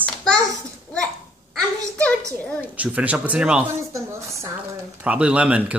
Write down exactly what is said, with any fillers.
But I'm just doing two. Should we finish up what's in your mouth? Which one is the most sour? Probably lemon, because